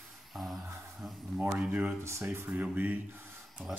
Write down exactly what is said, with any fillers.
Uh, the more you do it, the safer you'll be, the less